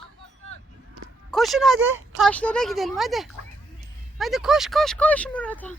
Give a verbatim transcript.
Koşun hadi. Taşlara gidelim hadi. Hadi koş koş koş Murat.